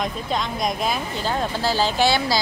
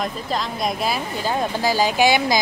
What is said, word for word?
Rồi sẽ cho ăn gà rán gì đó, rồi bên đây là kem nè.